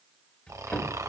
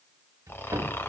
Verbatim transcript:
(no speech)